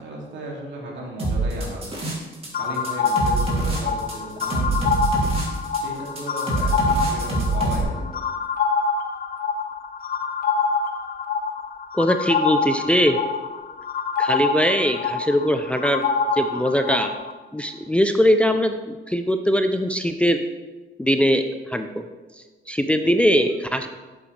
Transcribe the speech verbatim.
রাস্তায় আসলে হাঁটার মজাটাই আলাদা। খালি পায়ে সেটা তো হয়। কথা ঠিক বলছিস রে। খালি পায়ে ঘাসের উপর হাঁটার যে মজাটা, বিশ- বিশেষ করে এটা আমরা ফিল করতে পারি যখন শীতের দিনে হাঁটবো। শীতের দিনে ঘাস